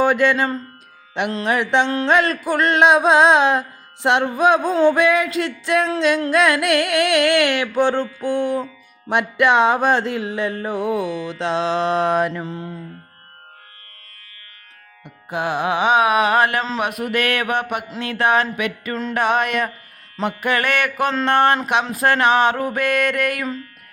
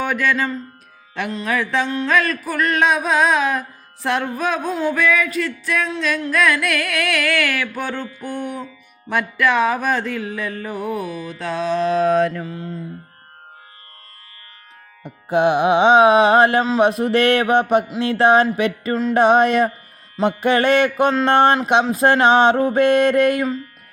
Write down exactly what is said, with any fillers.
ഭോജനം. തങ്ങൾ തങ്ങൾക്കുള്ളവ സർവവും ഉപേക്ഷിച്ചെങ്ങനെ പൊറുപ്പു, മറ്റാവതില്ലല്ലോ താനും. അക്കാലം വസുദേവ പത്നി താൻ പെറ്റുണ്ടായ മക്കളെ കൊന്നാൻ കംസനാറുപേരെയും.